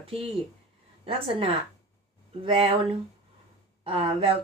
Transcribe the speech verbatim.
ที่ลักษณะแววแวว